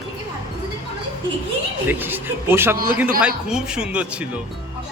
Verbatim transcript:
দেখিস পোশাকগুলো কিন্তু ভাই খুব সুন্দর ছিল।